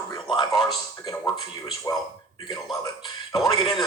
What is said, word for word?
real live. Ours are going to work for you as well. You're going to love it. I want to get into